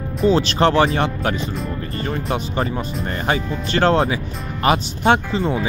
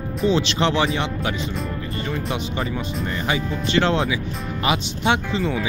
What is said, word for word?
構近場にあったりするので非常に助かりますね。はい、こちらはね、熱田区のね